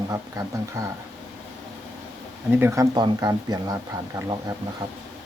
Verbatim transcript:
ครับการตั้งค่าอันนี้เป็นขั้นตอนการเปลี่ยนรหัสผ่านการล็อกแอปนะครับ